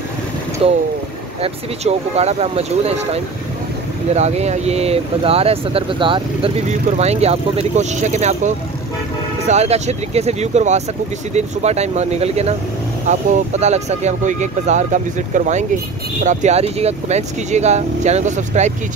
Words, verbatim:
तो एमसीबी चौक उकाड़ा पे हम मौजूद हैं इस टाइम। इधर आ गए हैं, ये बाज़ार है सदर बाज़ार, उधर भी व्यू करवाएंगे आपको। मेरी कोशिश है कि मैं आपको बाज़ार का अच्छे तरीके से व्यू करवा सकूँ। किसी दिन सुबह टाइम निकल के ना आपको पता लग सके, हमको एक एक बाज़ार का विज़िट करवाएंगे। और आप तैयार रहिएगा, कमेंट्स कीजिएगा, चैनल को सब्सक्राइब कीजिए।